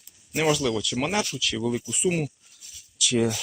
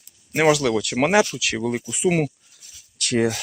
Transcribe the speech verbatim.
Неважливо, чи монету, чи велику суму, чи